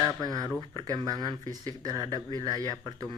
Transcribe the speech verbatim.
Pengaruh perkembangan fisik terhadap wilayah pertumbuhan.